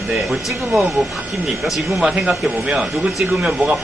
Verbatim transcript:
네, 뭐 찍으면 뭐 바뀝니까? 지금만 생각해보면 누구 찍으면 뭐가